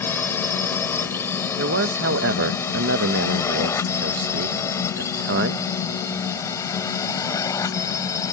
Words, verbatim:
There was, however, another man on the list, so to speak. Time?